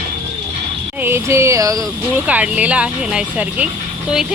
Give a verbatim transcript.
हे जे गुळ काढलेला आहे नैसर्गिक तो इथे